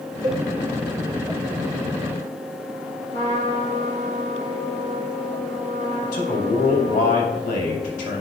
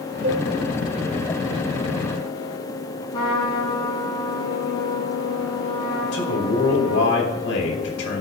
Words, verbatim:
Took a worldwide plague to turn